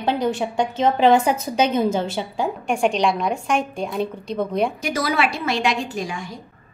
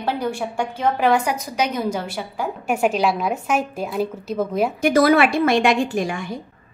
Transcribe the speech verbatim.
पण देऊ शकतात किंवा प्रवासात सुद्धा घेऊन जाऊ शकतात. त्यासाठी लागणारं साहित्य आणि कृती बघूया. ते दोन वाटी मैदा घेतलेला आहे,